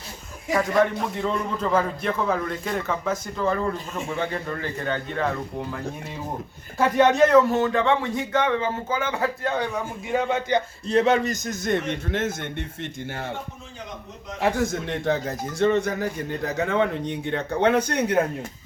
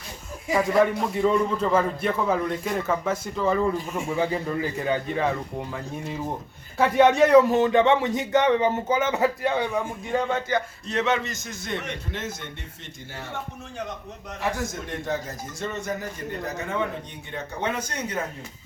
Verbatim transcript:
kati bali mugira olubuto balujjeko balulekere kabasito waliwo olubuto bwe bagenda olulekera agira alukuuma nnyinirwo kati ali eyo munda bamunyiga we bamukola batya we bamugira batya ye balwisiza ebintu nenze ndi fiti naawe ate nze neetaaga ki nze looza nagye neetaaga na wano nyingira wano singira nnyo